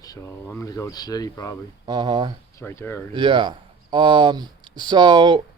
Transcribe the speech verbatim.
So I'm going to go with City probably. Uh-huh. It's right there. Yeah. Um, so